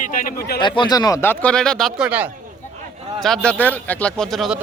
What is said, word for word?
এক পঞ্চান্ন দাঁত কয়টা এটা দাঁত কয়টা চার দাঁতের এক লাখ পঞ্চান্ন হাজার